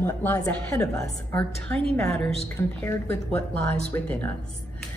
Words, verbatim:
What lies ahead of us are tiny matters compared with what lies within us.